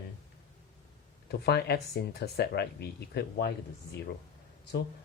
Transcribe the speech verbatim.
to find x-intercept, right, we equate y to zero. So